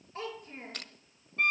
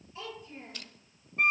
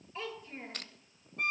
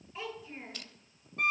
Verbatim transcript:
Enter.